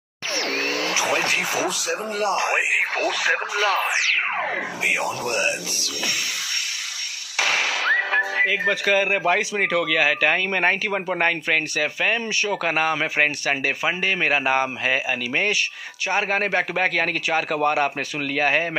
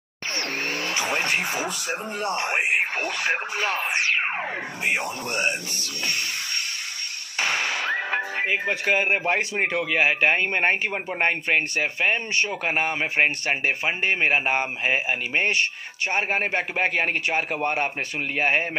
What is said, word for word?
twenty-four seven Live. twenty-four seven Live. Beyond words. एक बजकर बाईस मिनट हो गया है टाइम है ninety one point nine friends FM. Show का नाम है फ्रेंड्स संडे फंडे। मेरा नाम है अनिमेश। चार गाने बैक टू बैक यानी कि चार का वार आपने सुन लिया है।